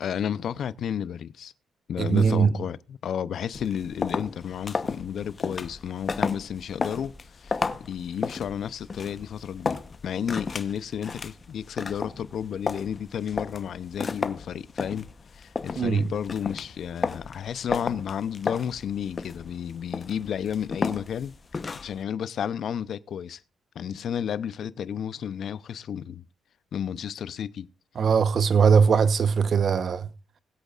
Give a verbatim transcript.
انا متوقع اتنين لباريس. ده ده اتنين. توقعي. اه بحس ال- ال- الانتر معاهم مدرب كويس ومعاهم بتاع، بس مش هيقدروا يمشوا على نفس الطريقه دي فتره كبيره، مع اني كان نفسي الانتر يكسب دوري ابطال اوروبا. ليه؟ لان دي تاني مره مع انزاجي والفريق فاهم. الفريق مم. برضو مش يعني، هحس ان هو عند- عنده دار مسنين كده، بي- بيجيب لعيبه من اي مكان عشان يعملوا بس عامل معاهم نتائج كويسه. يعني السنه اللي قبل اللي فاتت تقريبا وصلوا النهائي وخسروا من من مانشستر سيتي. اه خسروا هدف واحد صفر كده.